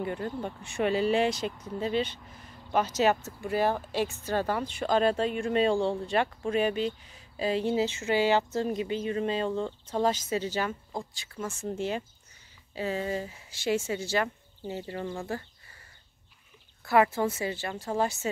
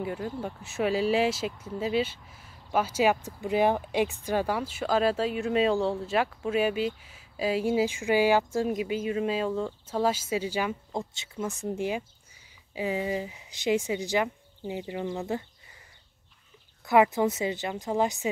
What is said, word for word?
görün. Bakın şöyle L şeklinde bir bahçe yaptık buraya ekstradan. Şu arada yürüme yolu olacak. Buraya bir e, yine şuraya yaptığım gibi yürüme yolu talaş sereceğim. Ot çıkmasın diye. E, şey sereceğim. Nedir onun adı? Karton sereceğim. Talaş sereceğim.